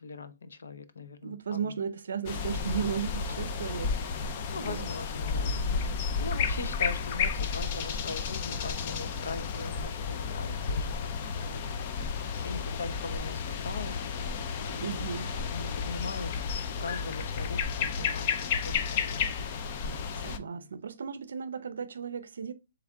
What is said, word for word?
толерантный человек, наверно, Вот, сам. возможно, это связано с тем, что у него свой человек. Ну, возможно. Я вообще считаю, что знаете, каждому человеку как-то вот нравится так, как он воспитался. Мгм. Понимаю, каждому абсолютно. Согласна. Просто, может быть, иногда, когда человек сидит